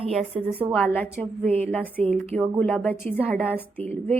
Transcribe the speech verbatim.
काही असं जसं वालाच्या वेल असेल किंवा गुलाबाची झाडं असतील,